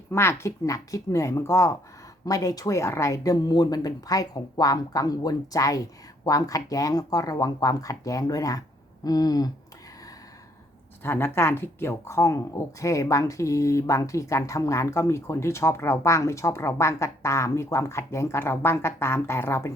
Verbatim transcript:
มากคิดหนักคิดเหนื่อยมันก็ไม่ได้ช่วยอะไรเดอะมูนมันเป็นไพ่ของความกังวลใจความขัดแย้งก็ระวังความขัดแย้งด้วยนะอืมสถานการณ์ที่เกี่ยวข้องโอเคบางทีบางทีการทำงานก็มีคนที่ชอบเราบ้างไม่ชอบเราบ้างก็ตามมีความขัดแย้งกับเราบ้างก็ตามแต่เราเป็น